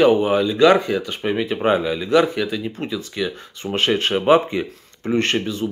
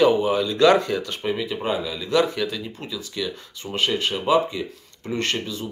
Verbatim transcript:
Олигархи, это ж поймите правильно, олигархи это не путинские сумасшедшие бабки, плюющие без зубов.